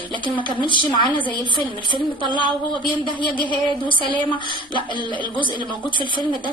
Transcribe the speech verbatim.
لكن ما كملش معانا زي الفيلم. الفيلم طلعه وهو بينده يا جهاد وسلامه، لا الجزء اللي موجود في الفيلم ده